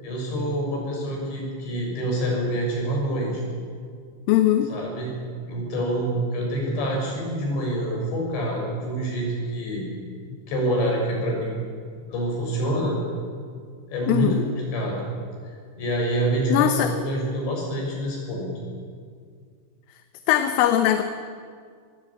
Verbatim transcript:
Eu sou uma pessoa que, que tem o cérebro bem ativo à noite, Uhum. sabe? Então, eu tenho que estar ativo de manhã, focado, de um jeito que, que é um horário que para mim não funciona, é muito Uhum. complicado. E aí a meditação Nossa, me ajuda bastante nesse ponto. tu estava falando agora.